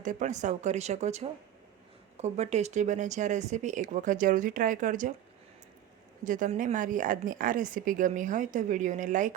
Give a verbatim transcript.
તે પણ સર્વ કરી શકો છો। ખૂબ જ ટેસ્ટી બને છે આ રેસીપી, એક વખત જરૂરથી ટ્રાય કરજો। જો તમને મારી આજની આ રેસીપી ગમી હોય તો વિડીયોને લાઈક